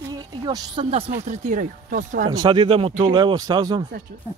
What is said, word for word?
i još sam da asfaltiraju. To stvarno. Sad idemo tu levo stazom.